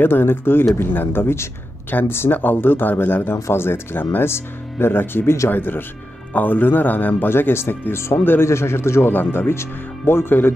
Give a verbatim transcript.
dayanıklığıyla bilinen Davic, kendisine aldığı darbelerden fazla etkilenmez ve rakibi caydırır. Ağırlığına rağmen bacak esnekliği son derece şaşırtıcı olan Davic, Boyka ile